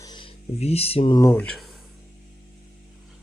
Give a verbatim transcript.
вісім нуль.